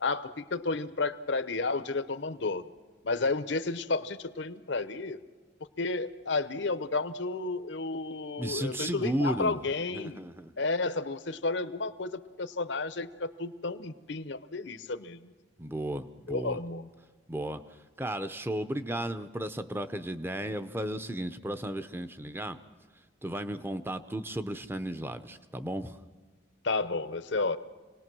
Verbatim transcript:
Ah, por que, que eu tô indo pra, pra ali? Ah, o diretor mandou. Mas aí um dia você descobre, gente, eu tô indo pra ali porque ali é o lugar onde eu, eu, me sinto eu tô indo limpar pra alguém. É, sabe? Você escolhe alguma coisa pro personagem e fica tudo tão limpinho, é uma delícia mesmo. Boa, boa, boa. boa. Cara, show, obrigado por essa troca de ideia. Eu vou fazer o seguinte, a próxima vez que a gente ligar, tu vai me contar tudo sobre o Stanislavski, tá bom? Tá bom, vai ser ótimo.